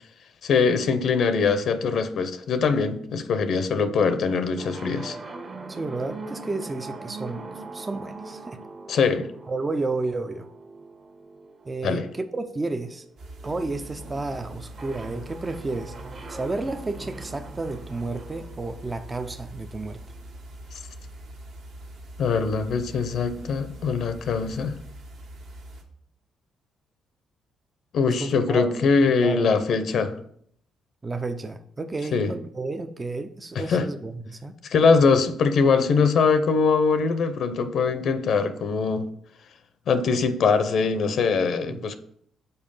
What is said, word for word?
Se, se inclinaría hacia tu respuesta. Yo también escogería solo poder tener duchas frías. Sí, ¿verdad? Es que se dice que son, son buenas. Sí, A ver, voy yo, voy yo, voy yo. Eh, dale. ¿qué prefieres? Hoy esta está oscura, ¿eh? ¿Qué prefieres? ¿Saber la fecha exacta de tu muerte o la causa de tu muerte? A ver, la fecha exacta o la causa. Uy, yo creo Complicado, que complicado. la fecha. La fecha. Ok, ok, Sí. ok. Eso, eso es bueno, ¿sabes? Es que las dos, porque igual si uno sabe cómo va a morir, de pronto puede intentar como anticiparse y no sé, pues